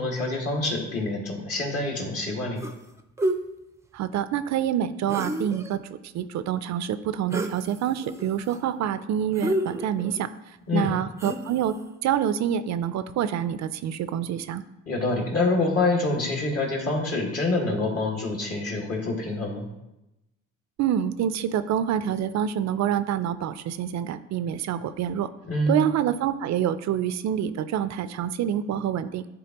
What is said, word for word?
调节方式，避免总陷在一种习惯里。好的，那可以每周啊定一个主题，主动尝试不同的调节方式，比如说画画、听音乐、短暂冥想。那嗯，和朋友交流经验也能够拓展你的情绪工具箱。有道理。那如果换一种情绪调节方式，真的能够帮助情绪恢复平衡吗？嗯，定期的更换调节方式能够让大脑保持新鲜感，避免效果变弱。多样化嗯，的方法也有助于心理的状态长期灵活和稳定。